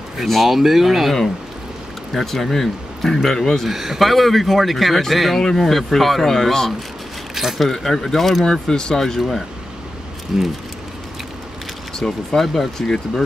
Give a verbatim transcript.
Small and big or not? I know. That's what I mean. But it wasn't. If I would have recorded the camera then, a dollar more for the fries. Wrong. I put a dollar more for the size you went. Mm. So for five bucks, you get the burger.